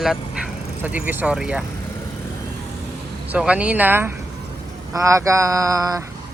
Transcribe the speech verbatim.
sa Divisoria. So kanina ang aga